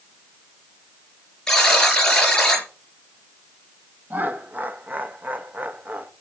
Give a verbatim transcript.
(no speech)